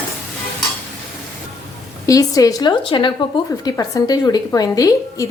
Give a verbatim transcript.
ఈ స్టేజ్లో శనగపప్పు ఫిఫ్టీ పర్సెంటేజ్ ఉడికిపోయింది. ఇది